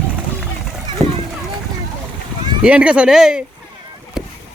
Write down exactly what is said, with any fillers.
ఏంటి కసలే